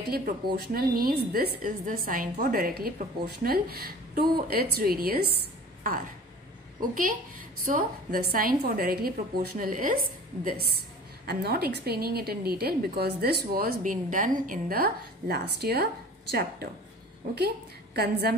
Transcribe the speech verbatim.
Directly proportional means this is the sign for directly proportional to its radius r. Okay, so the sign for directly proportional is this. I'm not explaining it in detail because this was been done in the last year chapter. Okay, consumption